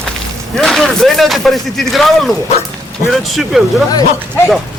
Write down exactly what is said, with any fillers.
drainage పరిస్థితి ఇదికి రావాలి నువ్వు మీరు వచ్చి చూపించు